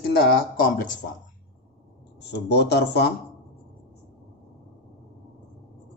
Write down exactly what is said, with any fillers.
in the complex form. So both are formed.